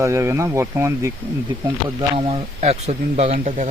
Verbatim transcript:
যাবে না। বর্তমান দীপঙ্কর দা আমার একশো দিন বাগানটা দেখা